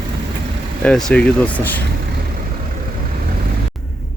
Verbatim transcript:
Evet sevgili dostlar.